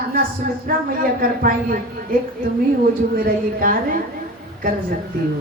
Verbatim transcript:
ना सुमित्रा मैया कर पाएंगे, एक तुम ही हो जो मेरा ये कार्य कर सकती हो।